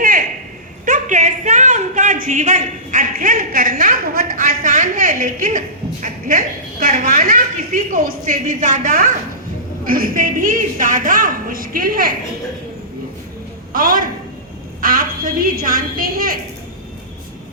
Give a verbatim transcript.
है तो कैसा उनका जीवन। अध्ययन करना बहुत आसान है, लेकिन अध्ययन करवाना किसी को उससे भी ज्यादा उससे भी ज्यादा मुश्किल है। और आप सभी जानते हैं